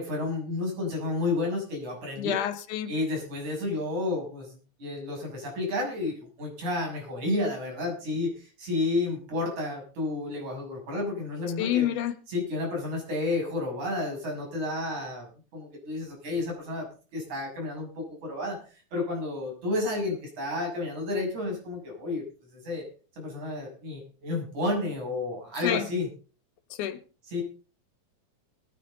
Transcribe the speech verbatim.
Fueron unos consejos muy buenos que yo aprendí, Ya, sí. y después de eso yo, pues, eh, los empecé a aplicar y mucha mejoría, la verdad, sí sí importa tu lenguaje corporal, porque no es lo mismo Sí, que mira. sí, que una persona esté jorobada, o sea, no te da como que tú dices: "Okey, esa persona que está caminando un poco jorobada", pero cuando tú ves a alguien que está caminando derecho, es como que: "Oye, pues ese esa persona i impone", o algo Sí, así. sí. Sí.